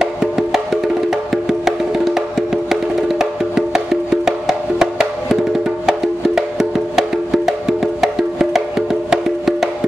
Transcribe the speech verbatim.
(no speech)